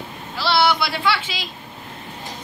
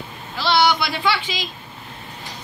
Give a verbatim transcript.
Hello, Fuzz and Foxy.